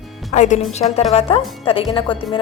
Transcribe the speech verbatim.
ఐదు నిమిషాల తర్వాత తరిగిన కొత్తిమీర